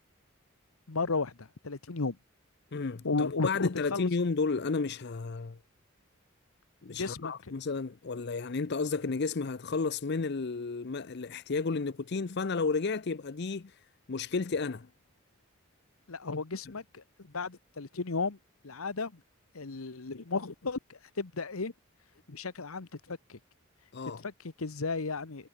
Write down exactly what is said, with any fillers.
مره واحده ثلاثين يوم. امم طب و- وبعد ال ثلاثين وتخلص. يوم دول انا مش ه... مش هضعف جسمك. مثلا، ولا يعني انت قصدك ان جسمي هيتخلص من الم... احتياجه للنيكوتين، فانا لو رجعت يبقى دي مشكلتي انا؟ لا، هو جسمك بعد ثلاثين يوم العاده اللي في مخك هتبدا ايه بشكل عام تتفكك. اه. تتفكك ازاي يعني؟